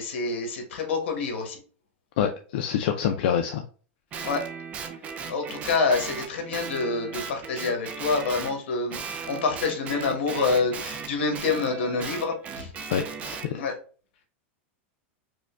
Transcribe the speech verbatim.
C'est c'est très bon comme livre aussi. Ouais, c'est sûr que ça me plairait ça. Ouais. En tout cas, c'était très bien de, de partager avec toi. Vraiment, de- on partage le même amour euh, du même thème dans nos livres. Ouais. Ouais.